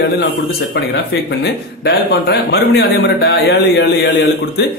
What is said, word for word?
நான் கொடுத்து செட் பண்ணிக்கிறேன், ஃபேக் பண்ணு டயல் பண்றேன், மறுபடியும் அதே மாதிரி ஏழு ஏழு ஏழு ஏழு கொடுத்து